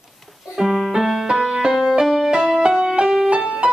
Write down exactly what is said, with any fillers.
(no speech)